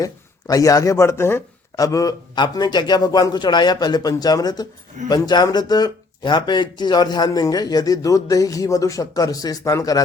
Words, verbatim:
आइए आगे बढ़ते हैं। अब आपने क्या क्या भगवान को चढ़ाया, पहले पंचामृत। पंचामृत यहाँ पे एक चीज और ध्यान देंगे, यदि दूध दही घी मधु शक्कर से स्नान करा